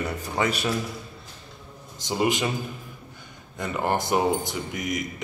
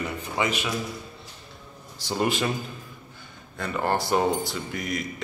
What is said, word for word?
information, solution, and also to be